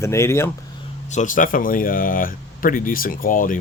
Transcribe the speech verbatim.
vanadium. So it's definitely uh, pretty decent quality.